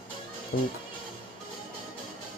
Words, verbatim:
think